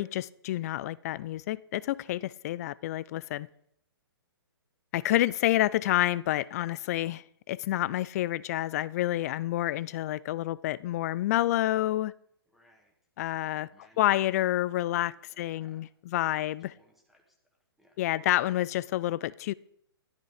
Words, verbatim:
just do not like that music, it's okay to say that. Be like, "Listen, I couldn't say it at the time, but honestly, it's not my favorite jazz. I really I'm more into, like, a little bit more mellow, Right. uh, quieter, Yeah. relaxing vibe." Mindfulness type stuff. Yeah. Yeah, that one was just a little bit too